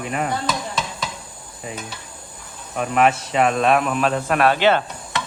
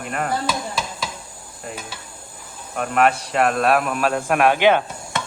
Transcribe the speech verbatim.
ना सही है। और माशाल्लाह मोहम्मद हसन आ गया।